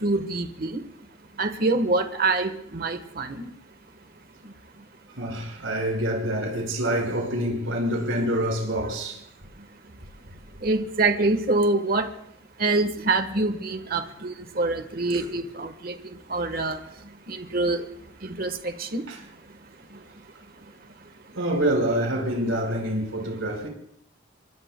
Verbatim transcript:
too deeply. I fear what I might find. Ah, I get that. It's like opening Pand- Pandora's box. Exactly. So, what else have you been up to for a creative outlet in- or uh, intro, introspection? Oh, well, I have been dabbling in photography.